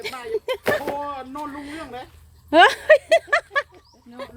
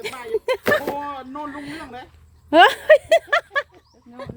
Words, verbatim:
ได้โอ้นอนลุงเรื่องเลย